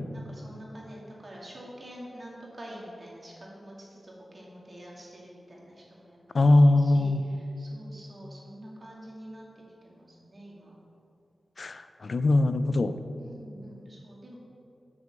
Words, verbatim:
なんかそんな感じで、だから証券なんとか医みたいな資格持ちつつ保険も提案してるみたいな人もやっぱありますし、あ、そうそう、そんな感じになってきてますね、今。なるほど、なるほど。うんうん、そう、でも